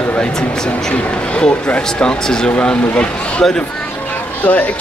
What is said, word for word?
eighteenth century court dress, dances around with a load of like